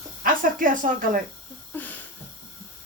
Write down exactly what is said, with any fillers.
casarkiyaa soo galay